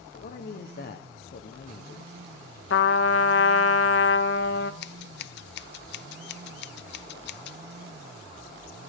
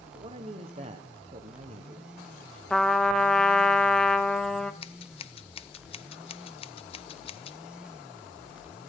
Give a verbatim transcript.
What I need is that sort of mining board.